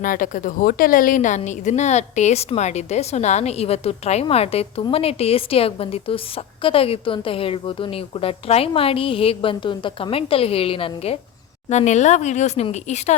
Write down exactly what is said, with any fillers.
ಕರ್ನಾಟಕದ ಹೋಟೆಲಲ್ಲಿ ನಾನು ಇದನ್ನು ಟೇಸ್ಟ್ ಮಾಡಿದ್ದೆ. ಸೊ ನಾನು ಇವತ್ತು ಟ್ರೈ ಮಾಡಿದೆ, ತುಂಬಾ ಟೇಸ್ಟಿಯಾಗಿ ಬಂದಿತ್ತು, ಸಖತ್ತಾಗಿತ್ತು ಅಂತ ಹೇಳ್ಬೋದು. ನೀವು ಕೂಡ ಟ್ರೈ ಮಾಡಿ ಹೇಗೆ ಬಂತು ಅಂತ ಕಮೆಂಟಲ್ಲಿ ಹೇಳಿ ನನಗೆ. ನನ್ನೆಲ್ಲ ವೀಡಿಯೋಸ್ ನಿಮಗೆ ಇಷ್ಟ